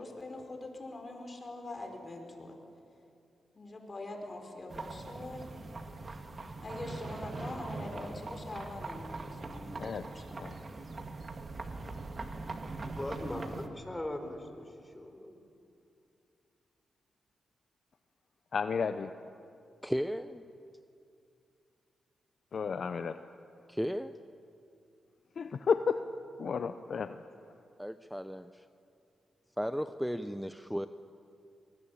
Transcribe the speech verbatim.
بین خودتون آقای مشتاق و علی بنتوه. اینجا باید مافیا باشه. اگه اشتباه نکنم آقای بنتو رو شهروند نمی‌کنید. نه نمیشه. باید محمد شهروند داشته باشی شما. امیرعلی. کی؟ تو امیرعلی. کی؟ برو بخیر. چالش فرخ برلین شو